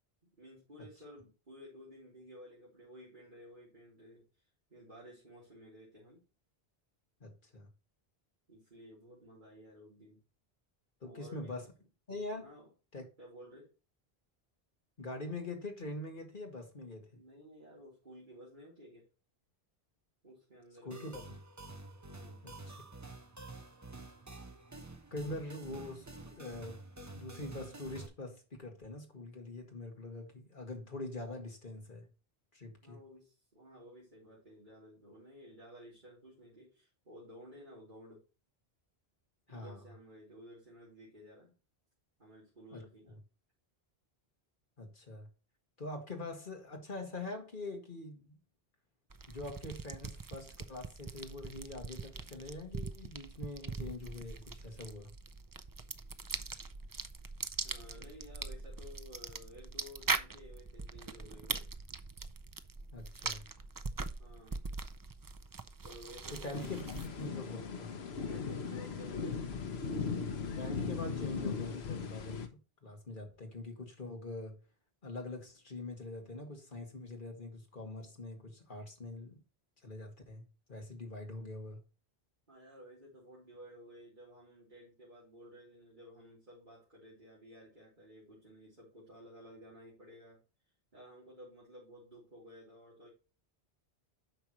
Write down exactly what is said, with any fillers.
Means पूरे अच्छा। Sir पूरे दो दिन भीगे वाले कपड़े वही पहन रहे वही पहन रहे। मीन्स बारिश के मौसम में गए थे हम, अच्छा। इसलिए बहुत मजा आया यार उस दिन। तो किस और में, बस मीन्स, नहीं यार, हाँ, टैक क्या बोल रहे? गाड़ी में गए थे, ट्रेन में गए थे या बस में गए थे? नहीं नहीं यार, वो स्कूल की बस नहीं होती है क्या, उसके अंदर स्कूल गए की थे। बस में? हाँ। अच्छा। कई बार वो अ, दूसरी बस, टूरिस्ट बस भी करते हैं ना स्कूल के लिए, तो मेरे को लगा कि अगर थोड़ी ज़्यादा डिस्टेंस है ट्रिप हाँ की। वो भी, हाँ वो भी सही बात है, ज्यादा वो नहीं, ज्यादा डिस्टेंस कुछ नहीं थी। वो दौड़ है ना, वो दौड़, उधर से हम हाँ। गए थे, उधर से नजदीक है जरा, हमारे स्कूल वालों की। अच्छा। अच्छा, तो आपके पास, अच्छा ऐसा है आपकी कि जो आपके फ्रेंड्स फर्स्ट क्लास से थे वो ही आगे तक चले हैं कि बीच में चेंज हुए, कुछ ऐसा हुआ? हाँ, नहीं यार वैसा तो अ, एक दो जन थे वैसे चेंज हो गए वो। अच्छा। हाँ, पर वैसे तो तो टेंथ के बाद चेंज हो गए टेंथ के बाद चेंज हो गए फिर बाद क्लास में जाते हैं, क्योंकि कुछ लोग अलग अलग स्ट्रीम में चले जाते हैं ना, कुछ साइंस में चले जाते हैं, कुछ कॉमर्स में, कुछ आर्ट्स में चले जाते हैं, तो ऐसे डिवाइड हो गया हुआ। हाँ यार वैसे तो बहुत डिवाइड हो गई। जब हम टेंथ के बाद बोल रहे थे, जब हम सब बात कर रहे थे अभी यार क्या करें, कुछ नहीं, सबको तो अलग अलग जाना ही पड़ेगा। यार हमको तब मतलब बहुत दुख हो गया था, और तो